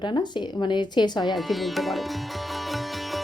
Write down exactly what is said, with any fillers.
না সে মানে শেষ হয় আর কি বলতে পারো।